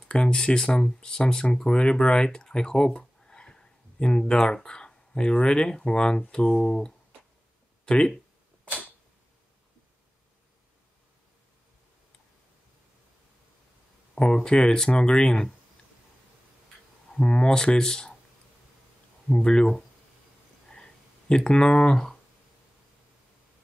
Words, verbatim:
Can see some something very bright, I hope, in dark. Are you ready? One, two, three. Okay, it's not green. Mostly it's blue. It no